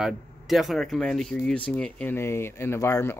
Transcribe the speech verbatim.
I definitely recommend if you're using it in a an environment